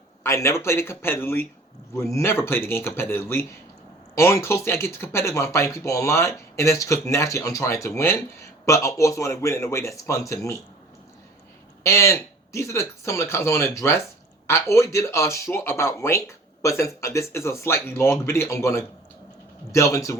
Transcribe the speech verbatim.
I never played it competitively. Will never play the game competitively. Only close thing I get to competitive when I'm fighting people online, and that's because naturally I'm trying to win, but I also want to win in a way that's fun to me. And these are the, some of the comments I want to address. I already did a short about rank, but since this is a slightly longer video, I'm going to delve into